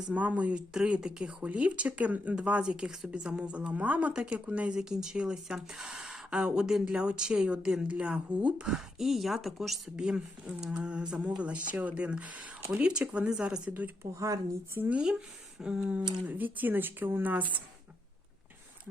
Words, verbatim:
з мамою три таких олівчики, два з яких собі замовила мама, так як у неї закінчилися. Один для очей, один для губ. І я також собі замовила ще один олівчик. Вони зараз йдуть по гарній ціні. Відтіночки у нас